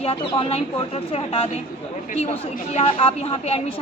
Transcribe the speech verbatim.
या तो online portal से हटा दें कि उस कि आप यहाँ पे एडमिशन